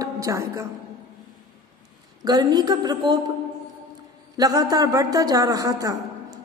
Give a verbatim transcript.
जाएगा। गर्मी का प्रकोप लगातार बढ़ता जा रहा था।